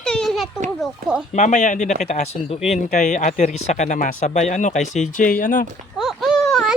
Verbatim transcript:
Ito yung naturo ko. Mamaya hindi na kita asunduin kay Ate Risa ka na masabay. Ano, kay C J, ano? Oo.